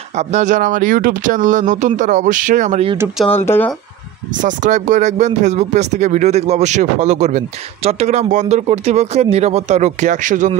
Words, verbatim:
আপনারা যারা আমার ইউটিউব চ্যানেলে নতুন তারা অবশ্যই আমার ইউটিউব চ্যানেলটা সাবস্ক্রাইব করে রাখবেন। ফেসবুক পেজ থেকে ভিডিও দেখলে অবশ্যই ফলো করবেন। চট্টগ্রাম বন্দর কর্তৃপক্ষের নিরাপত্তা রক্ষী একশো জন